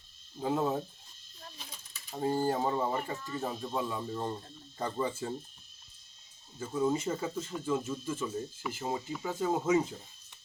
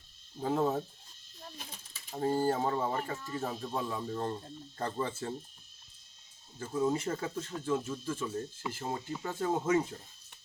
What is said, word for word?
ধন্যবাদ। আমি আমার বাবার কাছ থেকে জানতে পারলাম এবং কাকু আছেন, যখন উনিশশো একাত্তর সালে যুদ্ধ চলে সেই সময় টিপরাচ এবং হরিণচড়া